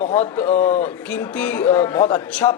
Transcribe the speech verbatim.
बहुत कीमती बहुत अच्छा